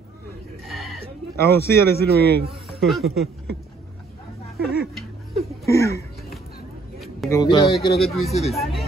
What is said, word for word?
A José le sirven eso. Mira, creo que tú hiciste.